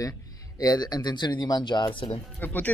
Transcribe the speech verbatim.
e ha intenzione di mangiarsele. Potete